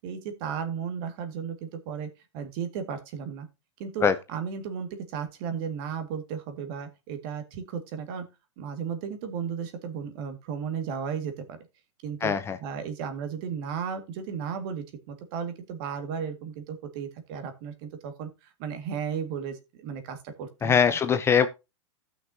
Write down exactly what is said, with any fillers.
এই যে তার মন রাখার জন্য কিন্তু পরে আ যেতে পারছিলাম না। কিন্তু রাইট। আমি কিন্তু মন থেকে চাচ্ছিলাম যে না বলতে হবে বা এটা ঠিক হচ্ছে না। কারণ মাঝে মধ্যে কিন্তু বন্ধুদের সাথে বন আ ভ্রমণে যাওয়াই যেতে পারে। কিন্তু হ্যাঁ, হ্যাঁ। আ এই যে আমরা যদি না যদি না বলি ঠিকমতো তাহলে কিন্তু বারবার এরকম কিন্তু হতেই থাকে। আর আপনার কিন্তু তখন মানে হ্যাঁই বলে মানে কাজটা করতে হ্যাঁ, হবে। শুধু হ্যাঁ